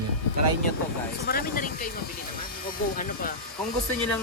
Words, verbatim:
Try nyo to guys. So marami na rin kayo mabili naman. O go, ano pa? Kung gusto nyo lang